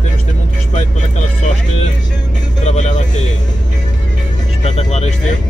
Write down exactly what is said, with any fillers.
temos de ter muito respeito por aquelas pessoas que trabalharam aqui. Espetacular este tempo.